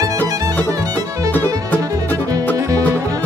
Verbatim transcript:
(no speech)